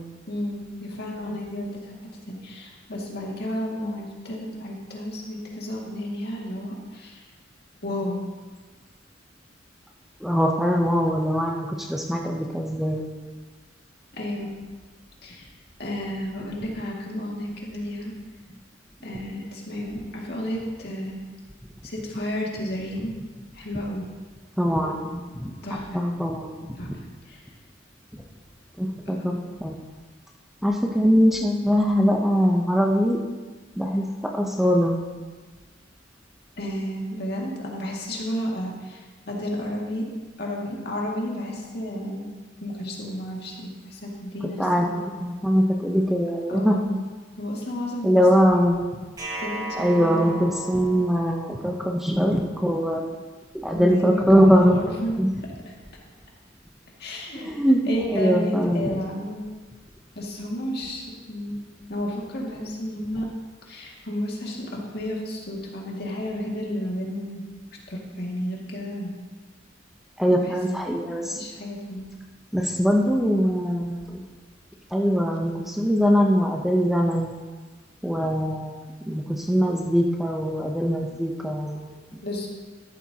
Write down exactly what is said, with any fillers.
هي فعلا الأغنية دي بجد حبيتني. بس بعد كده لما عرفت عرفتها سمعت كذا أغنية ليها اللي هو واو. هو فعلا واو، اللي هو انا ما كنتش بسمعك قبل كده ازاي. أيوة. أه بقولك على كام أغنية كده ليها. أه اسمها عارفة أغنية set fire to the rain؟ حلوة أوي. طبعا تحفة طبعا. تحفة تحفة. عارفة كمان مين شبهها بقى عربي؟ بحس أصالة. أه بجد أنا بحس شبه غزل عربي عربي عربي بحس أم كلثوم، معرفش ليه بحسها كنت بتديني نفس عارفة فاهمة تقولي كده. هو أصلا معظم اللي هو المصريين كده أيوة شبه أم بعض. كلثوم كوكب الشرق وأداة أديل الغرب. ايه أيوة الكلام اللي فاهمة. بيتقال عنه. بس هما مش لما بفكر بحس ان هما هما بس عشان أقوياء في الصوت، فاهمة دي الحاجة الوحيدة اللي ما بينهم مشتركة، يعني غير كده أيوة فعلا دي بحس حقيقة. بس مفيش حاجة تانية. بس برضو أيوة أم كلثوم زمن وأداة زمن، وأم كلثوم مزيكا وأداة مزيكا. بس